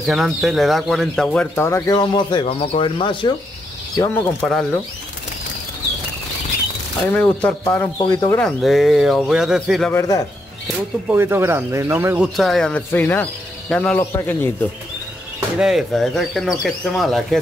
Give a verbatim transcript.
Impresionante, le da cuarenta vueltas. Ahora ¿qué vamos a hacer? Vamos a coger macho y vamos a compararlo. A mí me gusta el par un poquito grande, os voy a decir la verdad. Me gusta un poquito grande, no me gusta, en fin, ganan los pequeñitos. Mira esa, esa es que no es que esté mala, es que